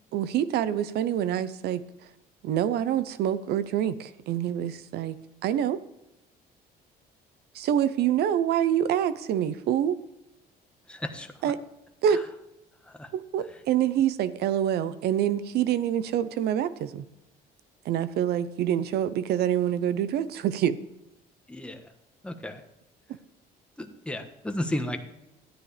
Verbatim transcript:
Well, he thought it was funny when I was like, no, I don't smoke or drink. And he was like, I know. So if you know, why are you asking me, fool? Sure. I, and then he's like, LOL. And then he didn't even show up to my baptism. And I feel like you didn't show up because I didn't want to go do drugs with you. Yeah. Okay. Yeah. Doesn't seem like